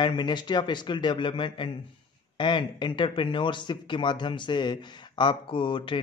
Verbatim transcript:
and ministry of skill development and and entrepreneurship के माध्यम से आपको ट्रेनिंग